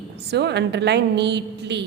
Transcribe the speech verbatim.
So underline neatly.